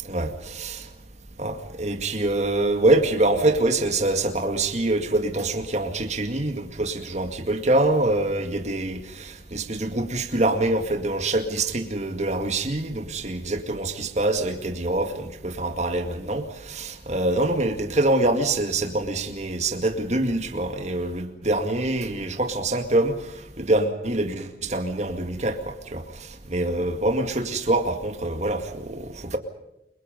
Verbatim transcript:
Ouais. Ah, et puis, euh, ouais, puis bah, en fait, ouais, ça, ça- ça parle aussi, euh, tu vois, des tensions qu'il y a en Tchétchénie, donc tu vois, c'est toujours un petit peu le cas. Euh, Il y a des, des espèces de groupuscules armés, en fait, dans chaque district de, de la Russie, donc c'est exactement ce qui se passe avec Kadyrov, donc tu peux faire un parallèle maintenant. Euh, non, non, mais elle était très avant-gardiste, cette cette bande dessinée, ça date de deux mille, tu vois, et euh, le dernier, je crois que c'est en cinq tomes, le dernier, il a dû se terminer en deux mille quatre, quoi, tu vois. Mais euh, vraiment une chouette histoire, par contre, euh, voilà, faut, faut pas